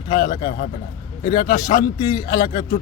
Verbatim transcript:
ঠাই এলাকায় হবে না। এটা একটা শান্তি এলাকা, ছোট